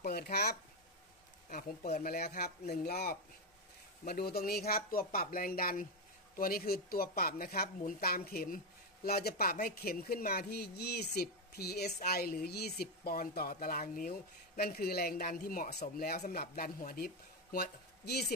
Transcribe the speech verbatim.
เปิดครับอ่าผมเปิดมาแล้วครับหนึ่งรอบมาดูตรงนี้ครับตัวปรับแรงดันตัวนี้คือตัวปรับนะครับหมุนตามเข็มเราจะปรับให้เข็มขึ้นมาที่ยี่สิบ พี เอส ไอ หรือยี่สิบปอนด์ต่อตารางนิ้วนั่นคือแรงดันที่เหมาะสมแล้วสำหรับดันหัวดิฟหัวยี่สิบ